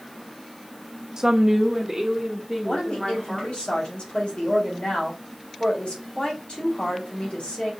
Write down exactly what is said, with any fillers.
Some new and alien thing One of the infantry sergeants plays the organ now, for it was quite too hard for me to sing